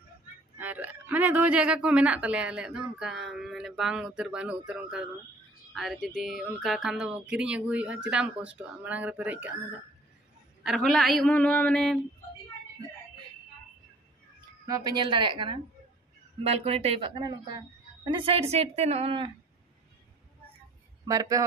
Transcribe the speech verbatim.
और माने दो जगह को मेना तले आले दो उनका माने बांग उतर बानु उतर उनका दो और जदि उनका खान दो किरिंग अगु हुई चिदाम कष्ट मांग रे पेरेज का ना और होला आयु मो नोआ माने नोआ पे नेल दाड़े काना बालकनी टाइप काना नोका माने साइड साइड ते नो बार पे